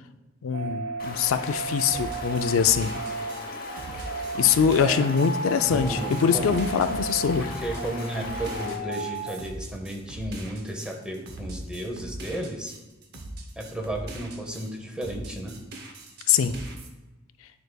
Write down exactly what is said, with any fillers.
um, um sacrifício, vamos dizer assim. Isso eu achei muito interessante e por isso que eu vim falar com você sobre. Porque como na época do, do Egito ali, eles também tinham muito esse apego com os deuses deles, é provável que não fosse muito diferente, né? Sim.